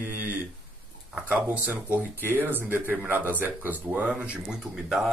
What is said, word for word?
acabam sendo corriqueiras em determinadas épocas do ano, de muita umidade.